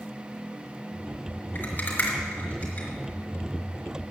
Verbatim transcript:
(no speech)